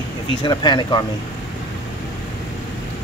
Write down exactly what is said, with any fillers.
if he's going to panic on me.